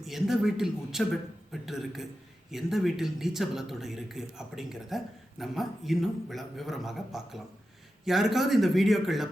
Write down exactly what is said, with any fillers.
எந்த வீட்டில் உச்ச பெற்று இருக்கு, எந்த வீட்டில் நீச்ச பலத்தோடு இருக்குது அப்படிங்கிறத நம்ம இன்னும் விவரமாக பார்க்கலாம். யாருக்காவது இந்த வீடியோக்களில்